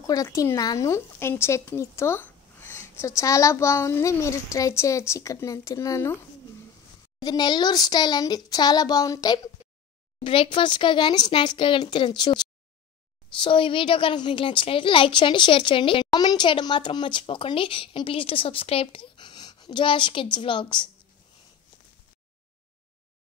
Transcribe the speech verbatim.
కూడా తిన్నాను అండ్ చట్నీతో. సో చాలా బాగుంది, మీరు ట్రై చేయొచ్చు. ఇక్కడ నేను తిన్నాను. ఇది నెల్లూరు స్టైల్ అండి, చాలా బాగుంటాయి. బ్రేక్ఫాస్ట్గా కానీ స్నాక్స్గా కానీ తినచ్చు. సో ఈ వీడియో కనుక మీకు నచ్చినట్లయితే లైక్ చేయండి, షేర్ చేయండి, కామెంట్ చేయడం మాత్రం మర్చిపోకండి. And please to subscribe to Joash kids vlogs.